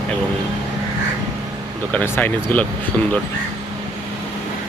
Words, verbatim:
এবং দোকানের সাইনেজগুলো খুব সুন্দর।